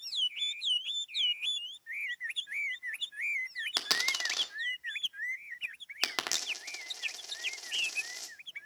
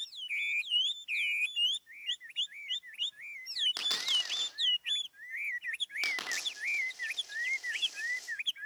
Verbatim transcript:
(no speech)